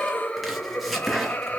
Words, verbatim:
(no speech)